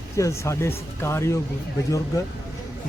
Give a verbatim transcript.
ਸਾਡੇ ਸਤਿਕਾਰਯੋਗ ਬਜ਼ੁਰਗ